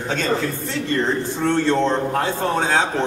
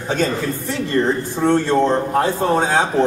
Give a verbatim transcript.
Again, configured through your iPhone app or